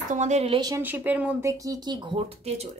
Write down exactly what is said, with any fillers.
তোমাদের রিলেশনশিপের মধ্যে কি কি ঘটতে চলেছে।